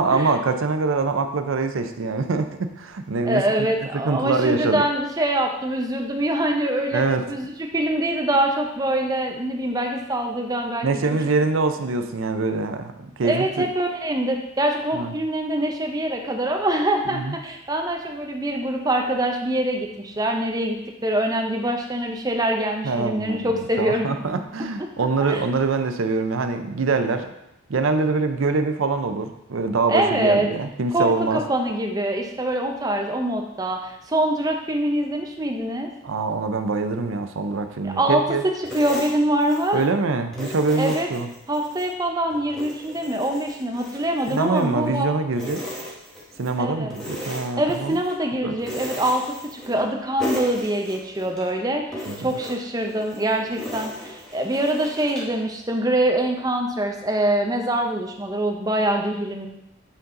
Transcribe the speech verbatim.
Ama kaçana kadar adam akla karayı seçti yani. Ne, E, ne Evet sıkıntı- ama sıkıntılar yaşadık. şimdiden şey yaptım, üzüldüm yani, öyle Evet. üzücü film değildi, daha çok böyle ne bileyim, belki saldırgan, belki Neşemiz duruş. yerinde olsun diyorsun yani böyle. Evet, Keyfimiz... hep öyleyimdir. Gerçi korku Ha. filmlerinde neşe bir yere kadar ama Hı hı. ben daha çok böyle bir grup arkadaş bir yere gitmişler. Nereye gittikleri önemli, başlarına bir şeyler gelmiş Ha, filmlerini çok tamam. seviyorum. Onları onları ben de seviyorum. Yani giderler. Genelde de böyle gölevi falan olur. Böyle dağ başı bir Evet. yerde. Kimse Korku olmaz. Kapanı gibi işte, böyle o tarz, o modda. Son Durak filmini izlemiş miydiniz? Aa, ona ben bayılırım ya, Son Durak filmi. Keşke. Altısı çıkıyor, benim var mı? Öyle mi? Hiç haberim yoktu. Evet. Haftaya falan yirmi üçünde mi on beşinde mi hatırlayamadım Sinemaya ama mı? Vizyona baya. girdi. Sinemada mı? Evet. Ha, Evet, tamam. sinemada girecek. Evet, altısı çıkıyor. Adı Kan Bağı diye geçiyor böyle. Çok şaşırdım gerçekten. E, Bir arada şey izlemiştim. Grave Encounters, e, mezar buluşmaları. O bayağı gerilim